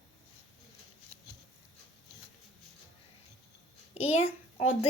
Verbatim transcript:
І один